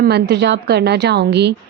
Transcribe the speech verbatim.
मंत्र जाप करना चाहूँगी।